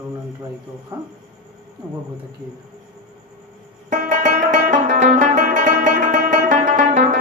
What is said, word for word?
ನಂತರ ಆಯಿತು ಹಾಂ ಹೋಗ್ಬೋದಕ್ಕೆ